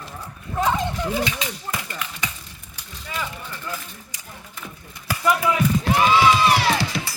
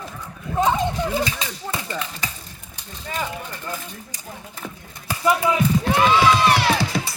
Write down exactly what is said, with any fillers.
What is that? Somebody!